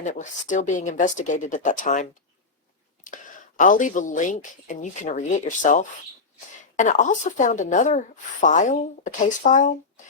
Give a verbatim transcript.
and it was still being investigated at that time. I'll leave a link and you can read it yourself. And I also found another file, a case file,